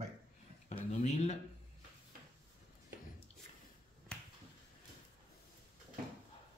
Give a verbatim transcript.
Vai. Prendo mille.